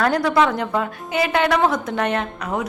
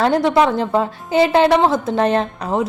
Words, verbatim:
ഞാനിത് പറഞ്ഞപ്പോൾ ഏട്ടായുടെ മുഖത്തുണ്ടായ ആ ഒരു